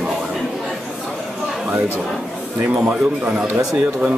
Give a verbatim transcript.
Also, nehmen wir mal irgendeine Adresse hier drin.